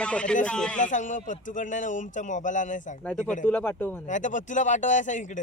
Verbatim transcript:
सांग मग पत्तूकडनं ओमचा मोबाईल आणायला सांग. नाही तर पत्तूला पाठव म्हणा. नाही तर पत्तूला पाठवायचा इकडे.